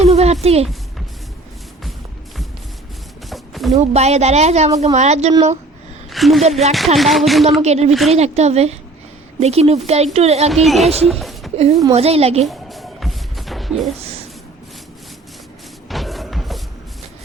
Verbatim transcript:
নুবের হাত থেকে। নুব বাইরে দাঁড়ায় আছে আমাকে মারার জন্য। নুবের রাগ ঠান্ডা পর্যন্ত আমাকে এটার ভিতরেই থাকতে হবে। দেখি নুবকে একটু আগে আসি, মজাই লাগে। ইয়েস